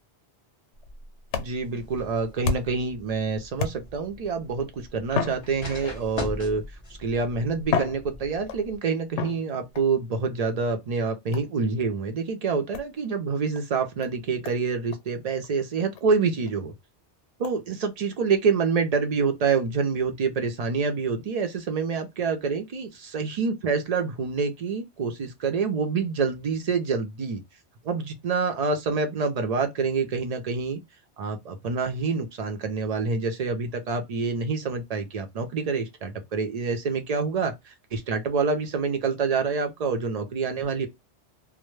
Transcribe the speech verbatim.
जी, बिल्कुल अ, कहीं न कहीं मैं समझ सकता हूँ कि आप बहुत कुछ करना चाहते हैं और उसके लिए आप मेहनत भी करने को तैयार हैं, लेकिन कहीं न कहीं आप बहुत ज़्यादा अपने आप में ही उलझे हुए हैं। देखिए, क्या होता है ना कि जब भविष्य साफ ना दिखे, करियर, रिश्ते, पैसे, सेहत कोई भी चीज़ हो, तो इन सब चीज़ को लेके मन में डर भी होता है, उलझन भी होती है, परेशानियाँ भी होती है। ऐसे समय में आप क्या करें कि सही फैसला ढूँढने की कोशिश करें, वो भी जल्दी से जल्दी। आप जितना अ, समय अपना बर्बाद करेंगे कहीं न कहीं आप अपना ही नुकसान करने वाले हैं। जैसे अभी तक आप ये नहीं समझ पाए कि आप नौकरी करें, स्टार्टअप करें। ऐसे में क्या होगा, स्टार्टअप वाला भी समय निकलता जा रहा है आपका और जो नौकरी आने वाली